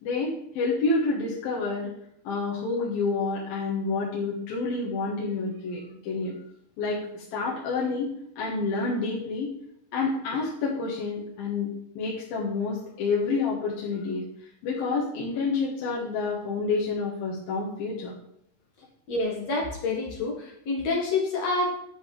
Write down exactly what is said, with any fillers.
They help you to discover uh, who you are and what you truly want in your ca- career. Like start early and learn deeply and ask the question and makes the most every opportunity because internships are the foundation of a strong future. Yes, that's very true. Internships are